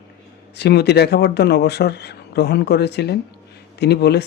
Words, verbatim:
শ্রীমতী রেখাবর্ধন অবসর গ্রহণ করেছিলেন। তিনি বলেছেন